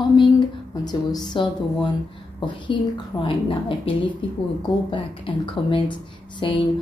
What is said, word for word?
coming until we saw the one of him crying. Now I believe people will go back and comment saying,